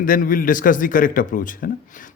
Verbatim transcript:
Then will discuss the correct approach, है ना।